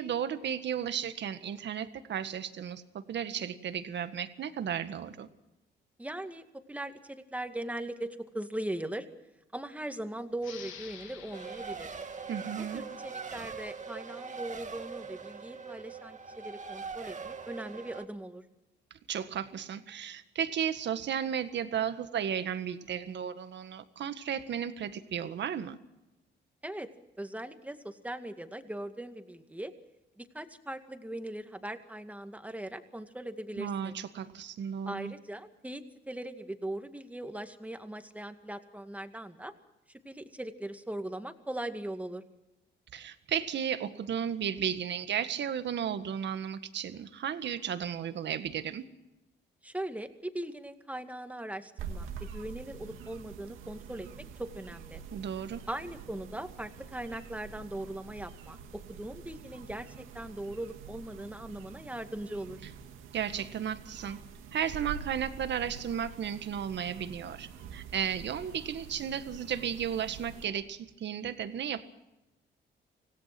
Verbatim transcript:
Doğru bilgiye ulaşırken internette karşılaştığımız popüler içeriklere güvenmek ne kadar doğru? Yani popüler içerikler genellikle çok hızlı yayılır ama her zaman doğru ve güvenilir olmayabilir. Hı Bu hı. tür içeriklerde kaynağın doğruluğunu ve bilgiyi paylaşan kişileri kontrol etmek önemli bir adım olur. Çok haklısın. Peki sosyal medyada hızla yayılan bilgilerin doğruluğunu kontrol etmenin pratik bir yolu var mı? Evet, özellikle sosyal medyada gördüğün bir bilgiyi birkaç farklı güvenilir haber kaynağında arayarak kontrol Aa, edebilirsin. çok haklısın, doğru. Ayrıca teyit siteleri gibi doğru bilgiye ulaşmayı amaçlayan platformlardan da şüpheli içerikleri sorgulamak kolay bir yol olur. Peki okuduğum bir bilginin gerçeğe uygun olduğunu anlamak için hangi üç adımı uygulayabilirim? Şöyle, bir bilginin kaynağını araştırmak ve güvenilir olup olmadığını kontrol etmek çok önemli. Doğru. Aynı konuda farklı kaynaklardan doğrulama yapmak, okuduğun bilginin gerçekten doğru olup olmadığını anlamana yardımcı olur. Gerçekten haklısın. Her zaman kaynakları araştırmak mümkün olmayabiliyor. Ee, yoğun bir gün içinde hızlıca bilgiye ulaşmak gerektiğinde de ne